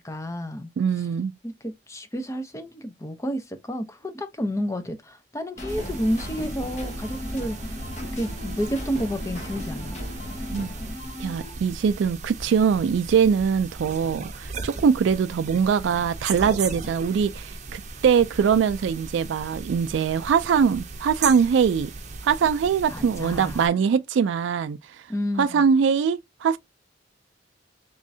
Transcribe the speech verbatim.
그러니까 음. 이렇게 집에서 할 수 있는 게 뭐가 있을까? 그건 딱히 없는 것 같아요. 나는 계속 음식에서 가족들 이렇게 먹였던 거 밖에 기억이 안 나. 음. 야, 이제는, 그치요. 이제는 더, 조금 그래도 더 뭔가가 달라져야 되잖아. 우리 그때 그러면서 이제 막, 이제 화상, 화상회의, 화상회의 같은 거 워낙 맞아. 많이 했지만, 음. 화상회의,